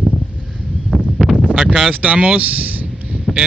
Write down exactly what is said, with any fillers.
Acá estamos en